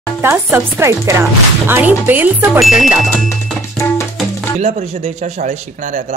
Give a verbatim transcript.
आता सबस्क्राइब करा आणि बेलचं बटन दाबा। जिल्हा परिषदेच्या शाळेत शिकणाऱ्या